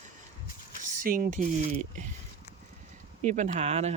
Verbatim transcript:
สิ่งที่มีปัญหานะครับ